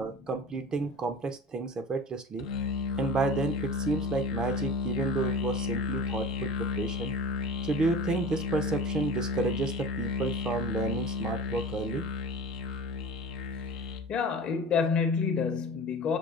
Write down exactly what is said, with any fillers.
completing complex things effortlessly, and by then it seems like magic even though it was simply thoughtful preparation. So, do you think this perception discourages the people from learning smart work early? Yeah, it definitely does because